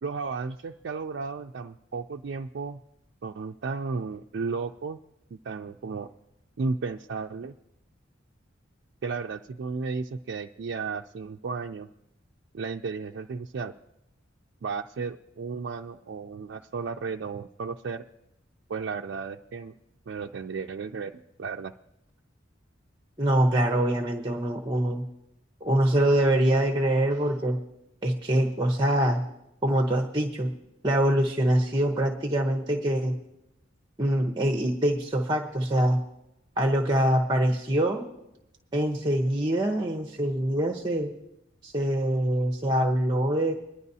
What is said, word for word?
los avances que ha logrado en tan poco tiempo son tan locos, tan como impensables, que la verdad si tú me dices que de aquí a cinco años la inteligencia artificial va a ser un humano o una sola red o un solo ser, pues la verdad es que me lo tendría que creer, la verdad. No, claro, obviamente uno, uno, uno se lo debería de creer porque es que, o sea, como tú has dicho, la evolución ha sido prácticamente que mm, e- y de ipso facto, o sea, a lo que apareció, enseguida, enseguida se, se, se habló de,